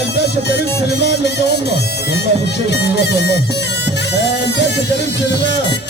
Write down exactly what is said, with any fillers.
الباشا كريم سليمان اللي مدورنا والله بنشوف نروح والله. الباشا كريم سليمان